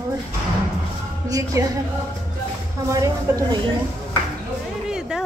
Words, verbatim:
और ये क्या है, हमारे यहाँ पे तो नहीं है।